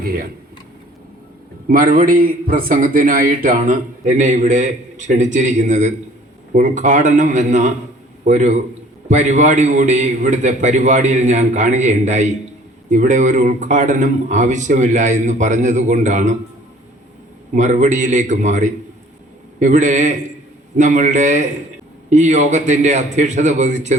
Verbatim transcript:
മറുപടി പ്രസംഗത്തിനായിട്ടാണ് എന്നെ ഇവിടെ ക്ഷണിച്ചിരിക്കുന്നത്. ഉദ്ഘാടനം എന്ന ഒരു പരിപാടി കൂടി ഇവിടുത്തെ പരിപാടിയിൽ ഞാൻ കാണുകയുണ്ടായി. ഇവിടെ ഒരു ഉദ്ഘാടനം ആവശ്യമില്ല എന്ന് പറഞ്ഞതുകൊണ്ടാണ് മറുപടിയിലേക്ക് മാറി. ഇവിടെ നമ്മളുടെ ഈ യോഗത്തിൻ്റെ അധ്യക്ഷത വഹിച്ചത്